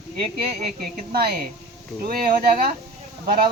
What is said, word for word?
एक ए एक ए कितना ए टू ए हो जाएगा बराबर